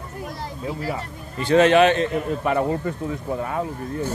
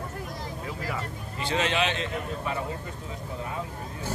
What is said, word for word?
Déu, mira. I això d'allà, el, el paragolpes tu desquadrat, el que dius.